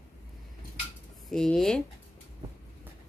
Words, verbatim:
See?